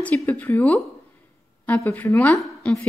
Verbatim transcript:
Un petit peu plus haut, un peu plus loin, on fait